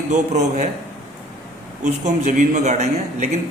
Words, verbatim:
दो प्रोब है उसको हम ज़मीन में गाड़ेंगे, लेकिन